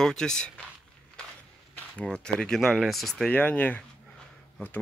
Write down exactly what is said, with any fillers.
Готовьтесь. Вот оригинальное состояние.